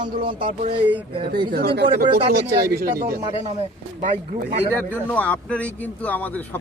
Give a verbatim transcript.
আন্দোলন, তারপরে কিছুদিন পরে পরে দল মাঠে নামে ভাই গ্রুপ, এটার জন্য আপনারই কিন্তু আমাদের